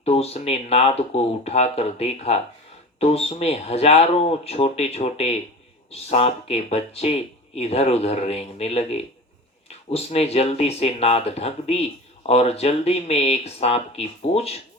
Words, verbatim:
तो उसने नाद को उठाकर देखा तो उसमें हजारों छोटे छोटे सांप के बच्चे इधर उधर रेंगने लगे। उसने जल्दी से नाद ढक दी और जल्दी में एक सांप की पूंछ